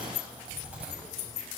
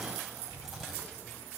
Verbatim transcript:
(no speech)